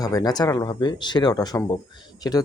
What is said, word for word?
ভাবে ন্যাচারালভাবে সেরে ওঠা সম্ভব। সেটা